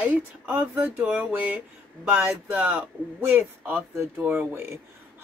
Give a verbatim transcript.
height of the doorway, by the width of the doorway.